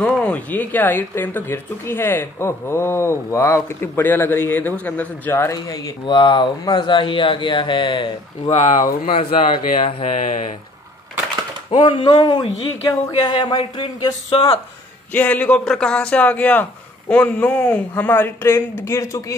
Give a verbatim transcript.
ओ ये क्या, ये ट्रेन तो घिर चुकी है। ओहो वाह, कितनी बढ़िया लग रही है। देखो उसके अंदर से जा रही है ये। वाह मजा ही आ गया है। वाह मजा आ गया है। ओ नो, ये क्या हो गया है हमारी ट्रेन के साथ? ये हेलीकॉप्टर कहाँ से आ गया? ओ नो, हमारी ट्रेन गिर चुकी है।